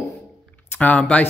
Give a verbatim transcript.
Um, based